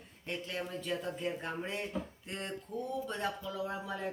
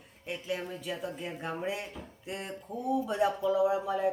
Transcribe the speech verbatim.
એટલે અમે જ્યાં તો ઘેર ગામડે તે ખૂબ બધા ફોલોવર મળે,